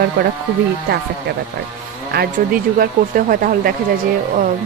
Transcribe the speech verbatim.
করা খুবই টাফ একটা ব্যাপার। আর যদি জোগাড় করতে হয় তাহলে দেখা যায় যে